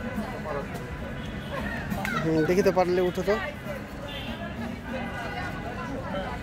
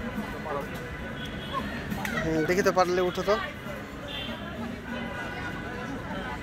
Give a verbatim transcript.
দেখিতে পারলে উঠো তো।